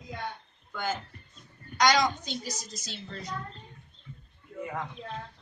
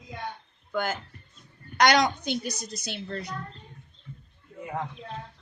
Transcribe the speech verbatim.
but I don't think this is the same version. Yeah.